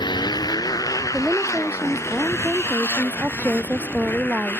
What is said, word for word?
Communication and translation of Joseph's story life.